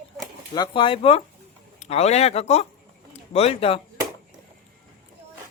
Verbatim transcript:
લખવા આપ્યો આવડે હે કકો બોલ તો